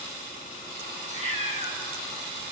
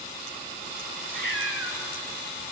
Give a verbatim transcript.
(no speech)